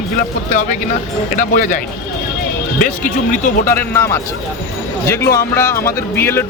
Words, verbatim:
Fill up করতে হবে কিনা এটা বোঝা যায়নি। বেশ কিছু মৃত ভোটারের নাম আছে যেগুলো আমরা আমাদের বিএলএ